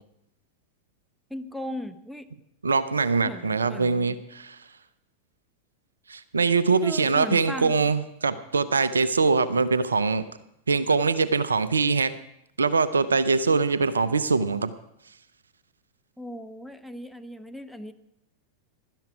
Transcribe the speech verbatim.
เพลงกงอุ้ยล็อกหนักๆนะครับเพลงนี้ใน YouTube ที่เขียนว่าเพลงกงกับตัวตายใจสู้ครับมันเป็นของเพลงกงนี่จะเป็นของพี่แฮกแล้วก็ตัวตายใจสู้นี่จะเป็นของพี่สุ่มครับโอ้ยอันนี้อันนี้ยังไม่ได้อันนี้